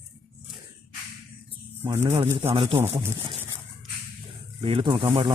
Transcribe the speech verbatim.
മണ്ണ് കളഞ്ഞിട്ട് തണലത്ത് ഉണക്കുന്നു. വെയിലത്ത് ഉണക്കാൻ പാടില്ല.